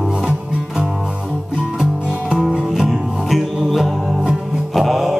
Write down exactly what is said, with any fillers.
You can laugh.